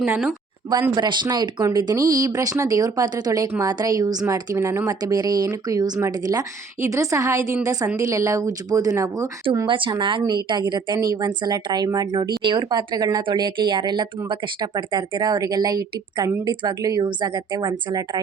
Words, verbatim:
ನಾನು ಒಂದು ಬ್ರಷ್ನ ಇಟ್ಕೊಂಡಿದ್ದೀನಿ. ಈ ಬ್ರಷ್ನ ದೇವ್ರ ಪಾತ್ರೆ ತೊಳೆಯೋಕ್ಕೆ ಮಾತ್ರ ಯೂಸ್ ಮಾಡ್ತೀವಿ ನಾನು, ಮತ್ತು ಬೇರೆ ಏನಕ್ಕೂ ಯೂಸ್ ಮಾಡೋದಿಲ್ಲ. ಇದ್ರ ಸಹಾಯದಿಂದ ಸಂದಿಲೆಲ್ಲ ಉಜ್ಬೋದು ನಾವು. ತುಂಬ ಚೆನ್ನಾಗಿ ನೀಟಾಗಿರುತ್ತೆ. ನೀವು ಒಂದ್ಸಲ ಟ್ರೈ ಮಾಡಿ ನೋಡಿ. ದೇವ್ರ ಪಾತ್ರೆಗಳನ್ನ ತೊಳೆಯೋಕ್ಕೆ ಯಾರೆಲ್ಲ ತುಂಬ ಕಷ್ಟಪಡ್ತಾ ಇರ್ತೀರೋ ಅವರಿಗೆಲ್ಲ ಈ ಟಿಪ್ ಖಂಡಿತವಾಗ್ಲೂ ಯೂಸ್ ಆಗುತ್ತೆ. ಒಂದ್ಸಲ ಟ್ರೈ